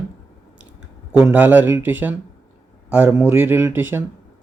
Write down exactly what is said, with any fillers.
कोंढाला railway station, Armori railway station,